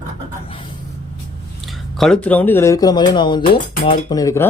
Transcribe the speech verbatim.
கழுத்து ரவுண்டு இதில் இருக்கிற மாதிரியே நான் வந்து மார்க் பண்ணியிருக்கிறேன்.